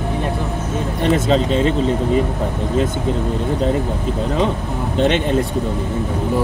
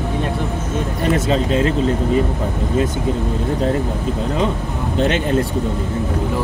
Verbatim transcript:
LS गाडी direct उसले त उयो पो पार्छ गियर सिकेर गएर चाहिँ डाइरेक्ट भर्ती भएन हो डाइरेक्ट एलएस कुदाउने नि त